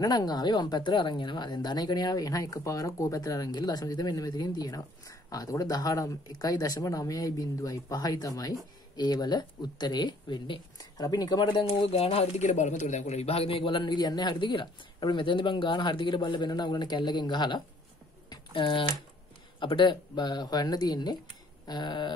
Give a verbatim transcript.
නම් ආවේ වම් පැත්තට අරන් යනවා. දැන් ධන එකනේ ආවේ. එහෙනම් එකපාරක් කෝ පැත්තට අරන් ගිහලා දශම චිත මෙන්න මෙතනින් තියෙනවා. ආ එතකොට දහනවය එකයි දශම නවයයි බිංදුවයි පහයි තමයි ඒ වල උත්තරේ වෙන්නේ. හරි අපි නිකමට දැන් ඕක ගාන හරිද කියලා බලමු. එතකොට දැන් කොළ විභාගෙ මේක බලන්න විදියක් නැහැ හරිද කියලා. අපි මෙතෙන්දී බං ගාන හරිද කියලා බලලා වෙනවා උගලන කැල්ලකින් ගහලා අපිට හොයන්න තියෙන්නේ